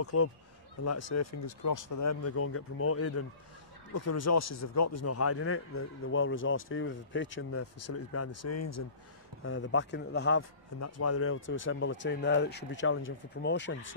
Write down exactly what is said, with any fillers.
club, and like I say, fingers crossed for them, they go and get promoted. And look, the resources they've got, there's no hiding it. They're, they're well resourced here with the pitch and the facilities behind the scenes, and uh, the backing that they have, and that's why they're able to assemble a team there that should be challenging for promotion. So